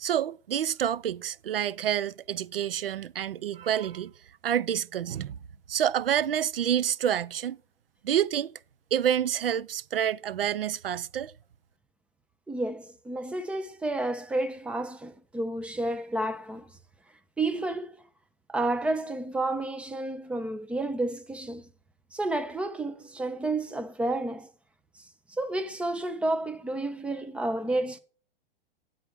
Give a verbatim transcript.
So, these topics like health, education, and equality are discussed. So, awareness leads to action. Do you think events help spread awareness faster? Yes, messages fa- uh, spread faster through shared platforms. People uh, trust information from real discussions. So, networking strengthens awareness. So, which social topic do you feel uh, needs